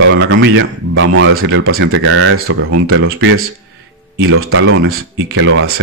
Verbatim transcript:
acostado en la camilla, vamos a decirle al paciente que haga esto, que junte los pies y los talones y que lo hace